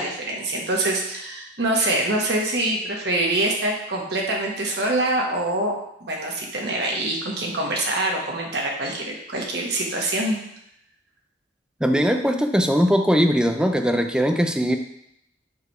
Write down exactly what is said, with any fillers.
diferencia. Entonces, no sé, no sé si preferiría estar completamente sola o, bueno, así tener ahí con quien conversar o comentar a cualquier, cualquier situación. También hay puestos que son un poco híbridos, ¿no? Que te requieren que sí